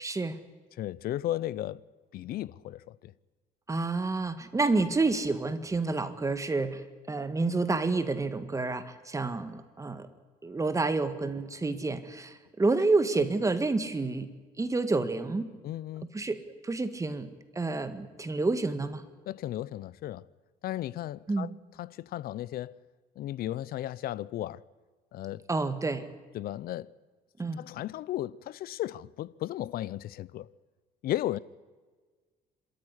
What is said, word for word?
是。是，只是说那个比例吧，或者说对。啊，那你最喜欢听的老歌儿是呃民族大义的那种歌儿啊，像呃罗大佑跟崔健，罗大佑写那个恋曲一九九零，嗯嗯。不是不是挺呃挺流行的吗？那挺流行的，是啊。但是你看他嗯。他去探讨那些，你比如说像亚细亚的孤儿，呃，哦，对。对吧？那他嗯。传唱度他是市场不不这么欢迎这些歌儿，也有人